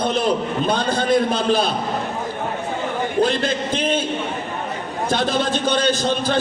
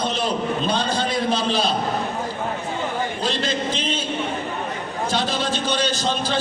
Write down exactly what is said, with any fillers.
হলো মানহানির মামলা। ওই ব্যক্তি চাঁদাবাজি করে, সন্ত্রাস